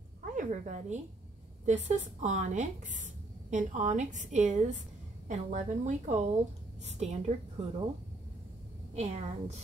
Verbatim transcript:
Hi everybody, this is Onyx, and Onyx is an eleven week old standard poodle, and